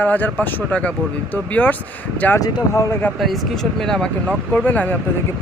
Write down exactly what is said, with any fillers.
চার হাজার পাঁচশো টাকা পড়বে। তো ভিউয়ার্স যার যেটা ভালো লাগে আপনার স্ক্রিনশট মেরে আমাকে নক করবেন, আমি আপনাদেরকে